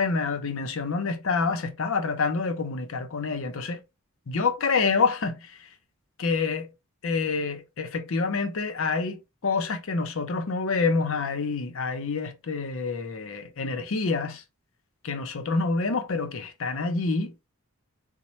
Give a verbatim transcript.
en la dimensión donde estaba, se estaba tratando de comunicar con ella. Entonces, yo creo que eh, efectivamente hay cosas que nosotros no vemos, hay, hay este, energías que nosotros no vemos, pero que están allí